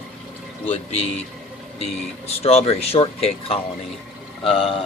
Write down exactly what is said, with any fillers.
would be the strawberry shortcake colony. Uh,